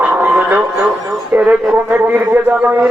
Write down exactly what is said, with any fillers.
এর কমিটির কে জানো